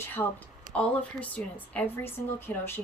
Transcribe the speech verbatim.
helped all of her students, every single kiddo she